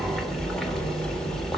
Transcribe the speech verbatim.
(no speech)